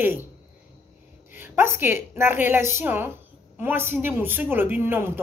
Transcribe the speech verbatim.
parce que na relation moi si nde musoki olobi non